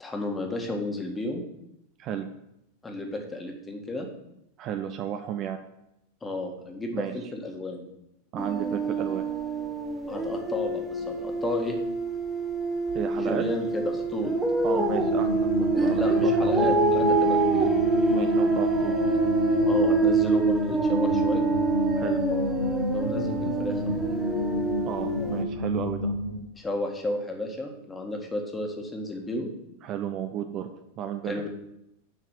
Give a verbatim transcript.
طحنهم يا باشا وانزل بيهم. حلو. قلب لك تقلبتين كده. حلو، شوحهم يعني. اه هتجيب بقى ماشي. فلفل الوان. عندي فلفل الوان. هتقطعه بقى، بس هتقطعه ايه؟ هي حلقات. شريان كده خطوط. اه ماشي احسن. لا مش حلقات، حلقات هتبقى كبيرة. ماشي هقطعه. اه هتنزله برضه يتشوح شوية. حلو. لو منزل بالفراخ. اه ماشي، حلو اوي ده. شوح شوح يا باشا، لو عندك شوية صويا صوص انزل بيهم. حلو، موجود برضه، بعمل بيها. ارمي